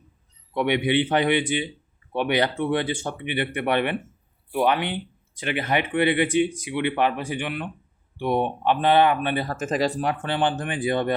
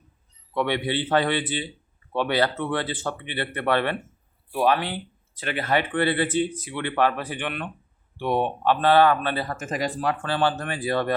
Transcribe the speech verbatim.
কবে ভেরিফাই হয়েছে, কবে অ্যাপ্রুভ হয়েছে সব কিছু দেখতে পারবেন। তো আমি সেটাকে হাইড করে রেখেছি সিকিউরিটি পারপাসের জন্য। তো আপনারা আপনাদের হাতে থাকা স্মার্টফোনের মাধ্যমে যেভাবে